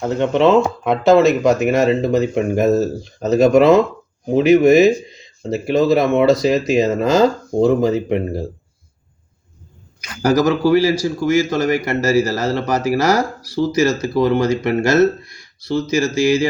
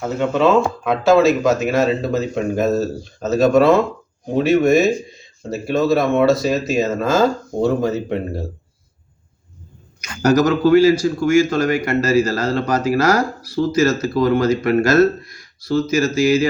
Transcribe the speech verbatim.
அதுக்கப்புறம் அட்டவணைக்கு பார்த்தீங்கன்னா ரெண்டு மதிப்பெண்கள். அதுக்கப்புறம் முடிவு அந்த கிலோகிராமோட சேர்த்து எதனா ஒரு மதிப்பெண்கள். அதுக்கப்புறம் குவிலென்ஸின் குவிய தொலைவை கண்டறிதல், அதில் பார்த்தீங்கன்னா சூத்திரத்துக்கு ஒரு மதிப்பெண்கள், சூத்திரத்தை எழுதி